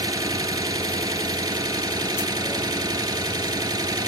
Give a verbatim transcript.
(no speech)